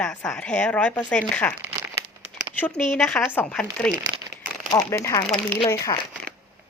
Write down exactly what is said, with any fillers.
สาแท้ ร้อยเปอร์เซ็นต์ ค่ะชุดนี้นะคะ สองพัน กรีบออกเดินทางวันนี้เลยค่ะ